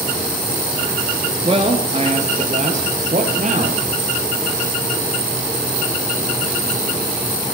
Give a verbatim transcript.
Well, I asked at last, what now?